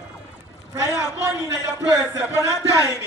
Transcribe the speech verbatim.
I have money in your purse, but not time.